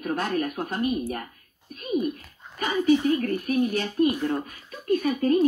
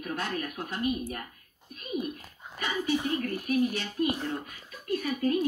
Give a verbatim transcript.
trovare la sua famiglia. Sì, tanti tigri simili a Tigro, tutti salterini